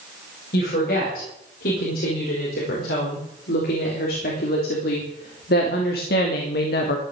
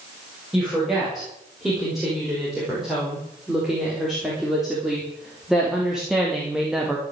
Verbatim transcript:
"You forget," he continued in a different tone, looking at her speculatively, "that understanding may never